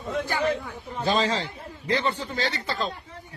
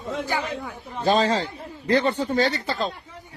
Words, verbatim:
জামাই হয়। জামাই হয়, বিয়ে করছো তুমি? এদিকে তাকাও।